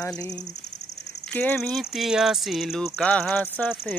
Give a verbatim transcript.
କେମିତି ଆସିଲୁ କାହା ସାଥେ